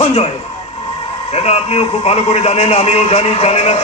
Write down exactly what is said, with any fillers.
সঞ্জয়, এটা আপনিও খুব ভালো করে জানেন, আমিও জানি, জানেন না